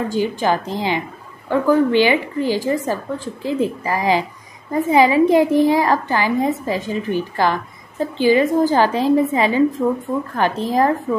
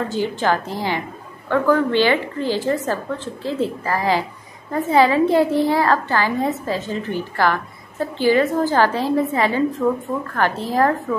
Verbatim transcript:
और जेड जाते हैं और कोई वियर्ड क्रिएचर सबको छुपके दिखता है। मिस हेलन कहती है अब टाइम है स्पेशल ट्रीट का। सब क्यूरियस हो जाते हैं। मिस हेलन फ्रूट फ्रूट खाती है और फ्रूट